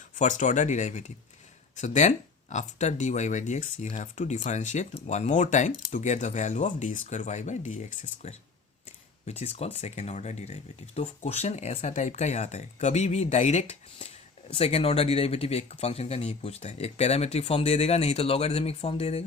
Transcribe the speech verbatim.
first order derivative. So then after dy by dx you have to differentiate one more time to get the value of d square y by dx square, which is called second order derivative. तो question ऐसा type का ही आता है, कभी भी direct second order derivative एक function का नहीं पूछता है, एक पैरामेट्रिक फॉर्म दे देगा, नहीं तो लॉगरिथमिक फॉर्म दे देगा.